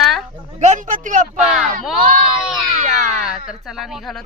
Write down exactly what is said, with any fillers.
गणपती बाप्पा मोरया. तर चला निघालो